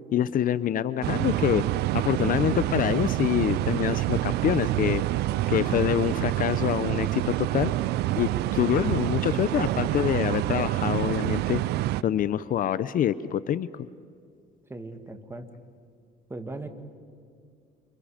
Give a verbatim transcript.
y las terminaron ganando, que afortunadamente para ellos sí terminaron siendo campeones, que, que fue de un fracaso a un éxito total, y tuvieron mucha suerte, aparte de haber trabajado obviamente los mismos jugadores y equipo técnico. Sí, tal cual. Pues vale.